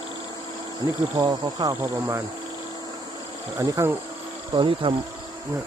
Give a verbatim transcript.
อันนี้คือพอคร่าวๆพอประมาณอันนี้ข้างตอนที่ทำเนี่ย